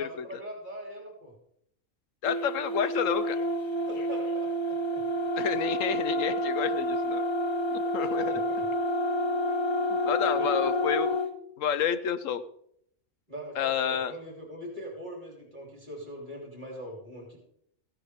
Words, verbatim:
coitado. Eu também não gosto não, cara. ninguém, ninguém aqui gosta disso, não. Mas não, foi, valeu a intenção. Não, mas ah... eu vou meter terror mesmo, então, aqui, se eu, se eu lembro de mais algum aqui.